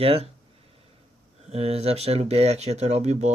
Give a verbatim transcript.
Zawsze lubię, jak się to robi, bo